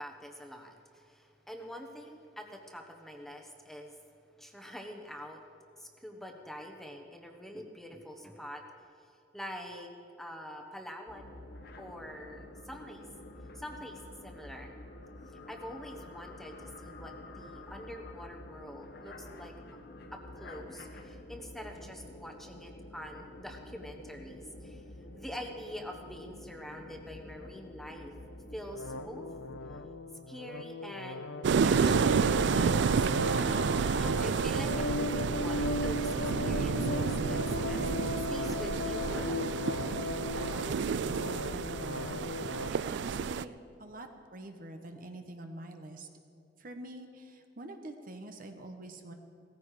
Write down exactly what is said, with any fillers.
about this a lot. And one thing at the top of my list is trying out scuba diving in a really beautiful spot like uh, Palawan or someplace, someplace similar. I've always wanted to see what the underwater world looks like up close instead of just watching it on documentaries. The idea of being surrounded by marine life feels both scary and I feel like it's one of those experiences that stays with you. A lot braver than anything on my list. For me, one of the things I've always wanted